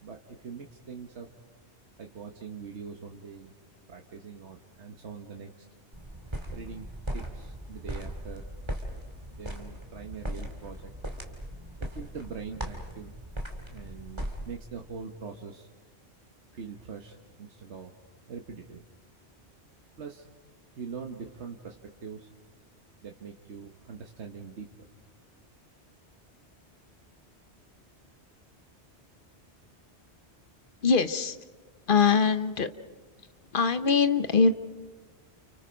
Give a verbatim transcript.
But if you mix things up, like watching videos one day, practicing on hands on the next, reading tips the day after, then trying a real project, that keeps the brain active and makes the whole process feel fresh instead of repetitive. Plus, you learn different perspectives that make you understanding deeper. Yes, and I mean, you